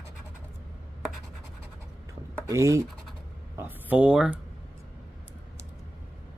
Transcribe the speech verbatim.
twenty-eight, a four,